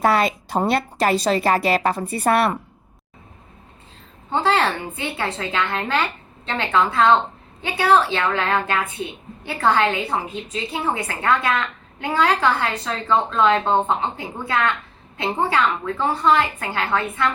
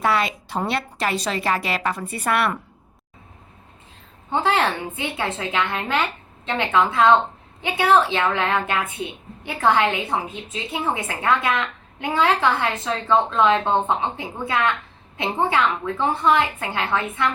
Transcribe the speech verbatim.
大統一計稅價嘅百分之三。好多人唔知計稅價係咩？今日講透。一間屋有兩個價錢，一個係你同業主傾好嘅成交價，另外一個係稅局內部房屋評估價。評估價唔會公開，淨係可以參